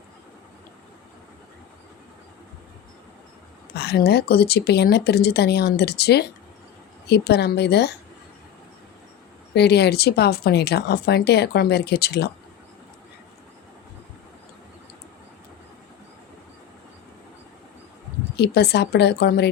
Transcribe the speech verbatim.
பாருங்கள் கொதிச்சு இப்போ எண்ணெய் பிரிஞ்சு தனியாக வந்துருச்சு. இப்போ நம்ம இதை ரெடி ஆகிடுச்சு. இப்போ ஆஃப் பண்ணிடலாம். ஆஃப் பண்ணிட்டு குழம்பு இறக்கி வச்சிடலாம். இப்போ சாப்பிட குழம்பு ரெடி.